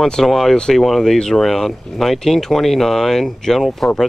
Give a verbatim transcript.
Once in a while you'll see one of these around. nineteen twenty-nine, general purpose.